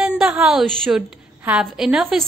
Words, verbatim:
in the house should have enough